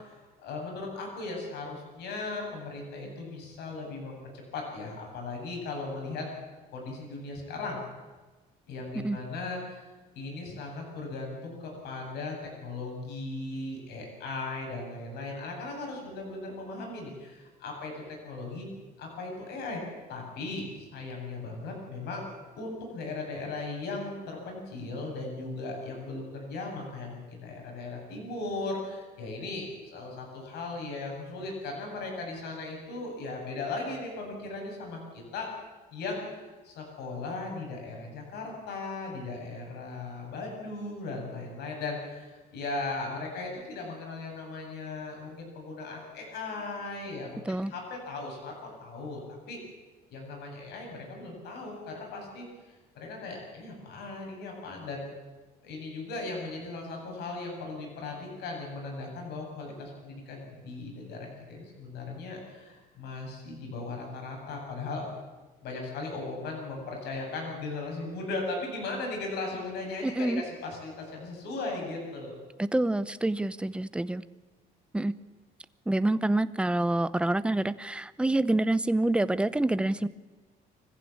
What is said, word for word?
eee, menurut aku ya seharusnya pemerintah itu bisa lebih mempercepat ya, apalagi kalau melihat kondisi dunia sekarang, yang di Mhm. mana ini sangat bergantung kepada teknologi, A I, dan lain-lain. Anak-anak harus benar-benar memahami nih, apa itu teknologi, apa itu A I. Tapi sayangnya banget memang untuk daerah-daerah yang terpencil dan juga yang belum terjamah kayak mungkin daerah-daerah timur, ya ini salah satu hal yang sulit karena mereka di sana itu ya beda lagi nih pemikirannya sama kita yang sekolah di daerah Jakarta, di daerah Bandung, dan lain-lain. Dan ya mereka itu tidak mengenal yang namanya mungkin penggunaan A I, ya mungkin Betul. H P tahu, smartphone tahu, tapi yang namanya A I mereka belum tahu karena pasti mereka kayak, "Ini apaan ini apaan?" Dan ini juga yang menjadi salah satu hal yang perlu diperhatikan, yang menandakan bahwa kualitas pendidikan di negara kita ini sebenarnya masih di bawah rata-rata. Padahal banyak sekali omongan mempercayakan generasi muda, tapi gimana nih generasi mudanya aja nggak Mhm. dikasih fasilitas yang sesuai gitu. Betul, setuju setuju setuju. Mhm. Memang karena kalau orang-orang kan kadang, "Oh iya generasi muda," padahal kan generasi